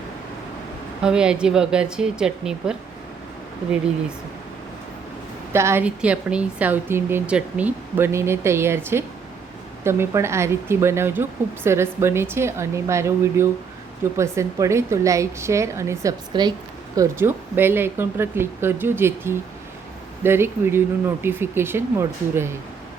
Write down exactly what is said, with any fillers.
હવે આ જે વઘાર છે ચટણી પર રેડી દઈશું. તો આ રીતથી આપણી સાઉથ ઇન્ડિયન ચટણી બનીને તૈયાર છે. તમે પણ આ રીતથી બનાવજો, ખૂબ સરસ બને છે. અને મારો વિડીયો જો પસંદ પડે તો લાઈક, શેર અને સબસ્ક્રાઈબ કરજો. બેલ આઇકોન પર ક્લિક કરજો જેથી દરેક વિડીયોનું નોટિફિકેશન મળતું રહે.